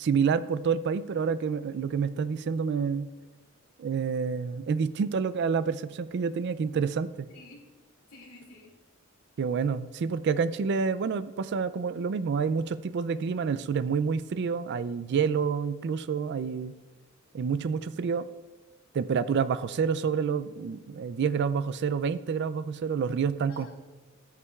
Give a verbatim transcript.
similar por todo el país, pero ahora que me, lo que me estás diciendo me, eh, es distinto a, lo que, a la percepción que yo tenía. Qué interesante. Sí, sí, sí, sí. Qué bueno. Sí, porque acá en Chile, bueno, pasa como lo mismo. Hay muchos tipos de clima. En el sur es muy, muy frío. Hay hielo incluso. Hay, hay mucho, mucho frío. Temperaturas bajo cero, sobre los eh, diez grados bajo cero, veinte grados bajo cero. Los ríos están con,